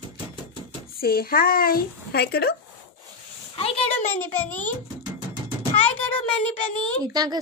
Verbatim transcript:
से हाय हाय करो हाय करो मैनी पेनी हाय करो मैनी पेनी इतना